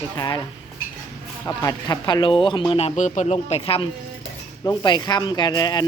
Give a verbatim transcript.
สุดท้ายล่ะข้าวผัดขับพะโล้มือนาเบอร์เพิ่นลงไปค่ำลงไปค่ำกันอัน